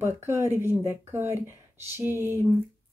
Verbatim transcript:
păcări, vindecări și